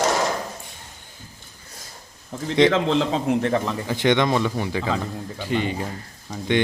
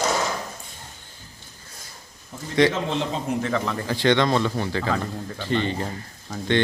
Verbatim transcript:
ਬਾਕੀ ਵੀ ਇਹਦਾ ਮੁੱਲ ਆਪਾਂ ਫੋਨ ਤੇ ਕਰ ਲਾਂਗੇ। ਅੱਛਾ, ਇਹਦਾ ਮੁੱਲ ਫੋਨ ਤੇ ਕਰਨਾ, ਠੀਕ ਹੈ। ਹਾਂਜੀ।